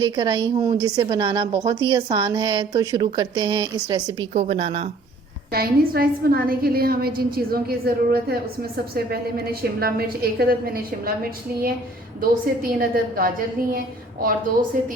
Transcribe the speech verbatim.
लेकर आई हूँ जिसे बनाना बहुत ही आसान है। तो शुरू करते हैं इस रेसिपी को बनाना। चाइनीज़ राइस बनाने के लिए हमें जिन चीज़ों की ज़रूरत है उसमें सबसे पहले मैंने शिमला मिर्च, एक अदद मैंने शिमला मिर्च ली है, दो से तीन अदद गाजर ली हैं और दो से